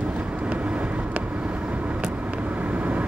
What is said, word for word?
(no speech)